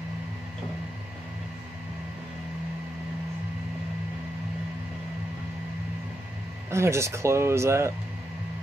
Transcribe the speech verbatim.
I'm gonna just close that.